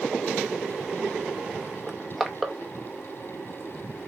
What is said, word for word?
(no speech)